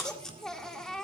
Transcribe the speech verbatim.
(no speech)